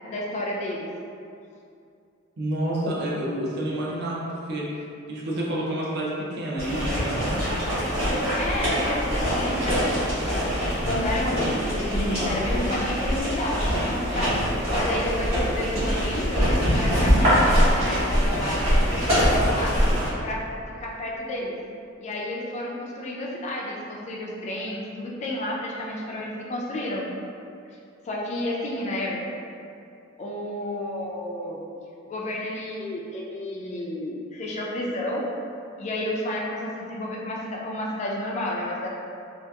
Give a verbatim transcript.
Da história deles. Nossa, é, eu eu eu não imaginava, porque isso você falou que é uma cidade pequena, é isso? É, é pequenininha. Quando era assim, era bem pequenininha a cidade. Mas aí depois que eu cresci, pra ficar perto deles. E aí eles foram construindo a cidade, eles construíram os trens, tudo que tem lá praticamente foram eles que construíram. Só que assim, né, o, o governo ele, ele fechou a prisão e aí o Ushuaia começou a se desenvolver como uma cidade, como uma cidade normal, né, uma cidade